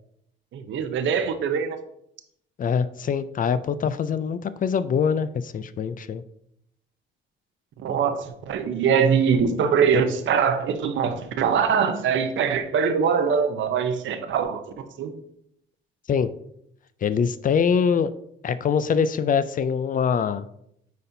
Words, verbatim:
É mesmo? É da Apple também, né? É, sim, a Apple tá fazendo muita coisa boa, né, recentemente. Aí. Nossa, e é de, por exemplo, os caras têm tudo uma balança, aí pega, pega embora, não, lavagem cerebral, tipo assim. Sim, eles têm. É como se eles tivessem uma.